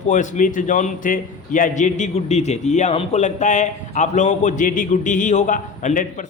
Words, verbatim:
वो Smith John थे या जेडी गुड्डी थे, ये हमको लगता है आप लोगों को जेडी गुड्डी ही होगा हंड्रेड परसेंट।